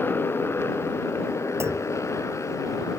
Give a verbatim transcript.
(no speech)